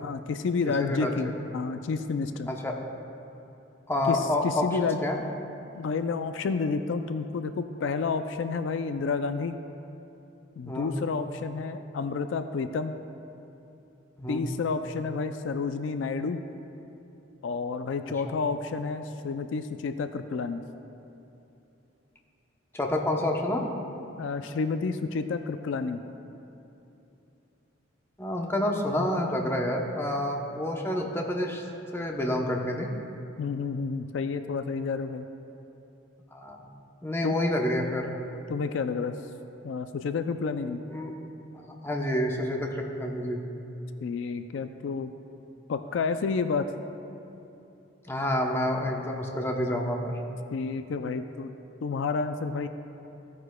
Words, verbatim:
हाँ, किसी भी चीफ राज्य की। मिनिस्टर। हाँ, चीफ मिनिस्टर। अच्छा, किस किसी भी ऑप्शंस क्या है? राज्य। भाई मैं ऑप्शन दे देता हूँ तुमको, देखो पहला ऑप्शन है भाई इंदिरा गांधी। हम्म। दूसरा ऑप्शन है अमृता प्रीतम। हम्म। तीसरा ऑप्शन है भाई सरोजनी नायडू। और भाई अच्छा, चौथा ऑप्शन है श्रीमती सुचेता कृपलानी। चौथा कौन सा ऑप्शन है? अ, श्रीमती सुचेता कृपलानी। आ, उनका नाम सुना लग रहा है यार। आ, वो शायद उत्तर प्रदेश से बिलोंग करती थी। हम्म हम्म, हम्म, हम्म, सही है, थोड़ा सही जा रहे हो भाई। आ, नहीं, वो तुम ही लग रही है फिर। तुम्हें क्या लग रहा है, अ, सुचेता कृपलानी? हम्म, हाँ जी, सुचेता कृपलानी जी। ठीक है, तो पक्का है फिर ये बात? हाँ, मैं एकदम उसके साथ ही जाऊंगा फिर। ठीक है भाई, तो तुम्हारा आंसर भाई